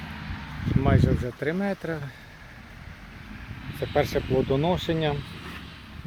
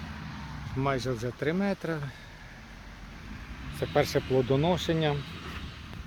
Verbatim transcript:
Майже вже три метри. Це перше плодоношення.